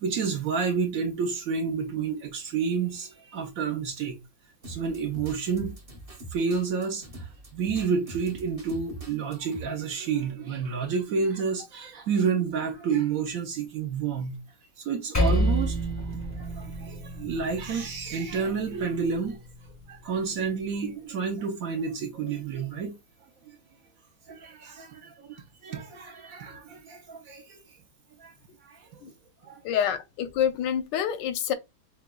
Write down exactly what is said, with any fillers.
which is why we tend to swing between extremes after a mistake. So when emotion fails us, we retreat into logic as a shield. When logic fails us, we run back to emotion seeking warmth. So it's almost like an internal pendulum constantly trying to find its equilibrium, right? Yeah, equipment bill. It's